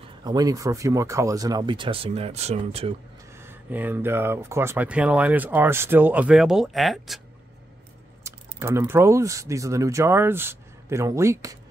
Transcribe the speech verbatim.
I'm waiting for a few more colors, and I'll be testing that soon too. And uh, of course, my panel liners are still available at Gundam Pros. These are the new jars. They don't leak.